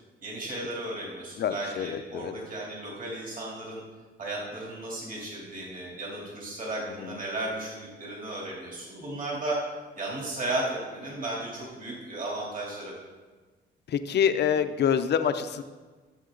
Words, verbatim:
Yeni şeyler öğreniyorsun. Güzel bir şey, Belki evet, evet. oradaki, hani, lokal insanların hayatlarını nasıl geçirdiğini ya da turistler Hı hakkında hı. neler düşündüklerini öğreniyorsun. Bunlar da yalnız seyahat etmenin bence çok büyük, eee, avantajları. Peki, eee, gözlem açısından